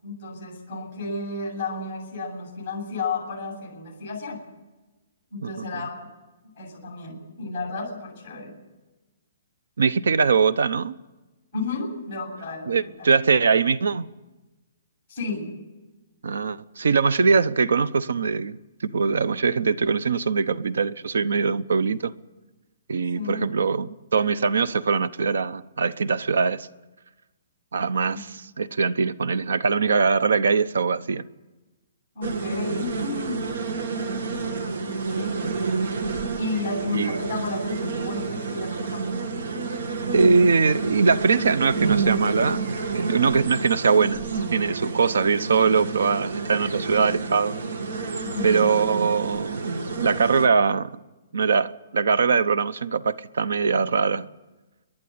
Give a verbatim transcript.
Entonces, como que la universidad nos financiaba para hacer investigación. Entonces Ujú. era eso también. Y la verdad, súper chévere. Me dijiste que eras de Bogotá, ¿no? Ujú, de Bogotá, de Eh, Colombia. ¿Estudiaste ahí mismo? Sí, Ah, sí, la mayoría que conozco son de, tipo, la mayoría de gente que estoy conociendo son de capitales. Yo soy medio de un pueblito y, por sí. ejemplo, todos mis amigos se fueron a estudiar a, a distintas ciudades, a más estudiantiles, ponele. Acá la única carrera que hay es abogacía. Ok. ¿Y a ti nunca te llamó la atención como investigar temas? Eh, y la experiencia no es que no sea mala, eh, no, que, no es que no sea buena. Tiene sus cosas, vivir solo, probar, estar en otra ciudad, alejado. Pero la carrera no era, la carrera de programación capaz que está media rara.